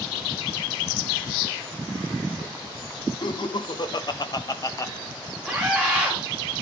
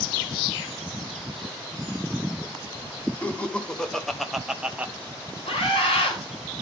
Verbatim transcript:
(no speech)